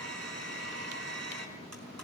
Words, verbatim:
(no speech)